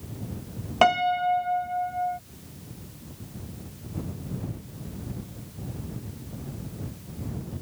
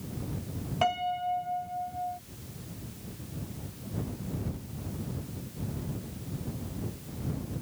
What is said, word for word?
(no speech)